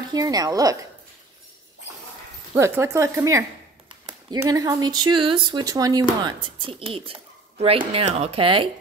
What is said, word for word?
Here now, look. Look, look, look, come here. You're gonna help me choose which one you want to eat right now, okay?